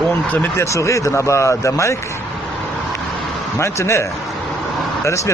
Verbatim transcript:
und mit dir zu reden, aber der Mike meinte, ne, das ist mir